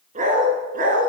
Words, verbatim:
(no speech)